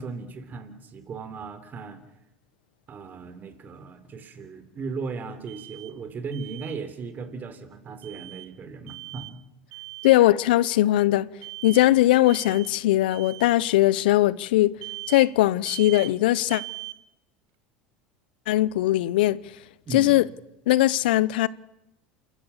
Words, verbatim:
说你去看极光啊，看呃那个就是日落呀这些，我我觉得你应该也是一个比较喜欢大自然的一个人嘛。对啊，我超喜欢的。你这样子让我想起了我大学的时候，我去在广西的一个山山谷里面，就嗯是那个山它